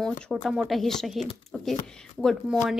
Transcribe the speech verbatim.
छोटा मोठा ही सही. ओके. Good morning.